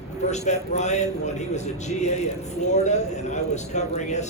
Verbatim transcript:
First met Ryan when he was a G A in Florida, and I was covering S